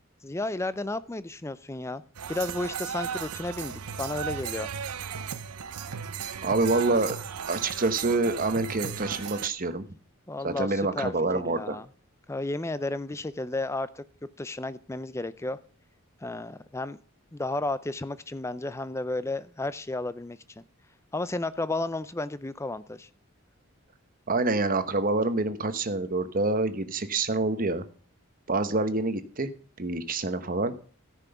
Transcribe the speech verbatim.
Ziya ileride ne yapmayı düşünüyorsun ya? Biraz bu işte sanki rutine bindik. Bana öyle geliyor. Abi valla açıkçası Amerika'ya taşınmak istiyorum. Vallahi Zaten benim süper fikir akrabalarım orada. ya. Ya yemin ederim bir şekilde artık yurt dışına gitmemiz gerekiyor. Ee, hem daha rahat yaşamak için bence hem de böyle her şeyi alabilmek için. Ama senin akrabaların olması bence büyük avantaj. Aynen yani akrabalarım benim kaç senedir orada? Yedi sekiz sene oldu ya. Bazıları yeni gitti. Bir iki sene falan.